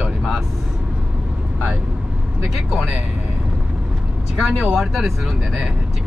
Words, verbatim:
おります。はい。で、結構ね、時間に追われたりするんでね、時